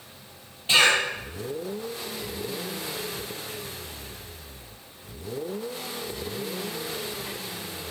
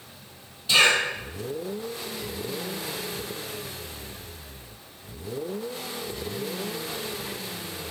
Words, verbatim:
(no speech)